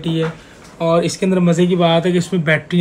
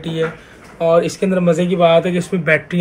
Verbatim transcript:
है। और इसके अंदर मज़े की बात है कि इसमें बैटरी